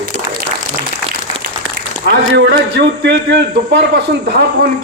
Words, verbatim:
आज एवढा जीव तिळ तिळ दुपारपासून दहा फोन